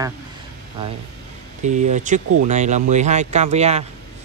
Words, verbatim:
Đấy. Thì chiếc củ này là mười hai cam vê a.